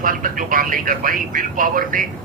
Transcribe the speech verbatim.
साल तक जो काम नहीं कर पाई, विल पावर से